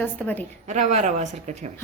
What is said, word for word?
जास्त बारीक रवा रवा सारखं ठेवा.